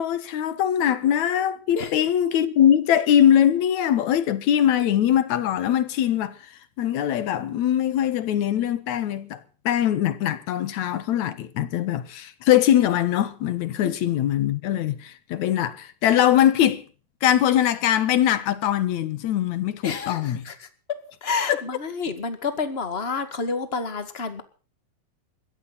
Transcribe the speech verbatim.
มื้อเช้าต้องหนักนะพี่ปิ๊งกินอย่างนี้จะอิ่มเลยเนี่ยบอกเอ้ยแต่พี่มาอย่างนี้มาตลอดแล้วมันชินว่ะมันก็เลยแบบไม่ค่อยจะไปเน้นเรื่องแป้งในแป้งหนักๆตอนเช้าเท่าไหร่อาจจะแบบเคยชินกับมันเนาะมันเป็นเคยชินกับมันมันก็เลยจะไปหนักแต่เรามันผิดการโภชนาการไปหนักเอาตอนเย็นซึ่งมันไม่ถูกต้องไม่มันก็เป็นแบบว่าเขาเรียกว่าบาลานซ์กัน